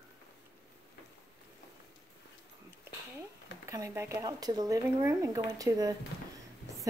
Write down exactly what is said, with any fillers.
Okay, coming back out to the living room and going to the